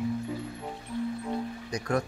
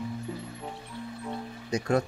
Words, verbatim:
네, 그렇